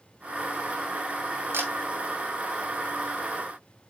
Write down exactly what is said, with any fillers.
(no speech)